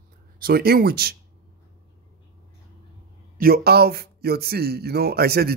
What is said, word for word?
So in which you have your tea, you know, I said the